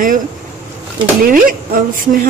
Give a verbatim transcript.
उबली हुई, और उसमें